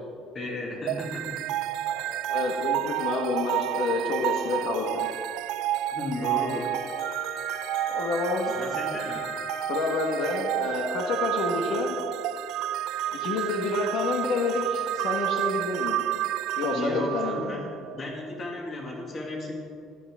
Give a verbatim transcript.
Bir. Evet, unutmuşum abi, onlar e, çok eskide kaldı. Doğru. O zaman sıra bende. E, kaça kaç oldu şu? İkimiz de bir rakamı bilemedik. Sen hepsini bildin mi? Yok, sen de bir tane. Ben iki tane bilemedim. Sen hepsini